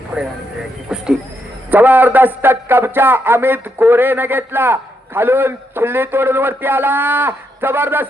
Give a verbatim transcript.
कुस्ती जबरदस्त कब्जा अमित गोरेने घेतला, खालून खिल्ली तोडून वरती आला, जबरदस्त